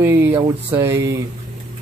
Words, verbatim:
I would say